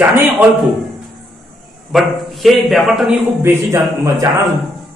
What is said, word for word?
জানে অল্প, বাট সেই ব্যাপারটা নিয়ে খুব বেশি জানার